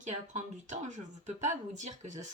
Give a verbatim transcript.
qui va prendre du temps. Je ne peux pas vous dire que ce